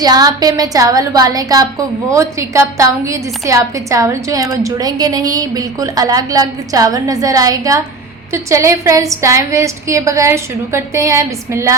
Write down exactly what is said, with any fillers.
यहाँ पे मैं चावल उबालने का आपको वो तरीका बताऊंगी जिससे आपके चावल जो हैं वो जुड़ेंगे नहीं, बिल्कुल अलग अलग चावल नज़र आएगा। तो चले फ्रेंड्स, टाइम वेस्ट किए बगैर शुरू करते हैं। बिस्मिल्लाह।